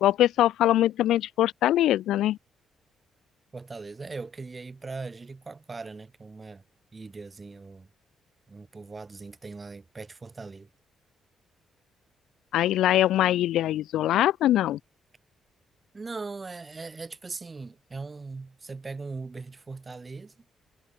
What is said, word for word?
Igual o pessoal fala muito também de Fortaleza, né? Fortaleza, é, eu queria ir pra Jericoacoara, né? Que é uma ilhazinha, um, um povoadozinho que tem lá em- perto de Fortaleza. Aí lá é uma ilha isolada, não? Não, é, é, é tipo assim, é um, você pega um Uber de Fortaleza,